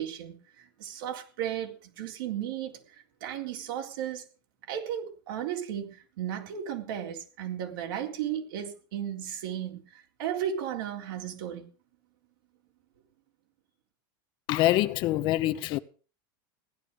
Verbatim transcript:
The soft bread, the juicy meat, tangy sauces. I think honestly, nothing compares, and the variety is insane. Every corner has a story. Very true, very true.